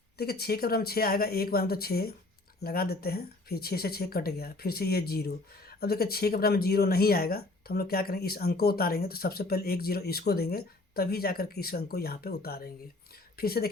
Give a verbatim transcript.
देखिए छः के बराबर छः आएगा, एक बार में तो छः लगा देते हैं, फिर छः से छः कट गया, फिर से ये जीरो। अब देखिए छः के बराबर में जीरो नहीं आएगा तो हम लोग क्या करेंगे, इस अंक को उतारेंगे। तो सबसे पहले एक जीरो इसको देंगे, तभी जाकर के इस अंक को यहाँ पे उतारेंगे। फिर से देखिए